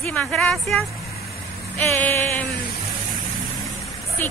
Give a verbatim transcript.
Muchísimas gracias. Eh,